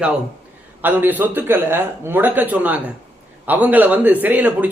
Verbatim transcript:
அதனுடைய சொத்துக்களை முடக்க சொன்னாங்க. அவங்கள வந்து சிறையில பிடிச்சி